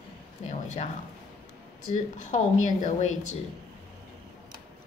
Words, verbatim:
内容一下哈，之后面的位置。